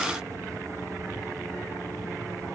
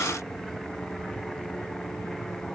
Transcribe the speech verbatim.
(no speech)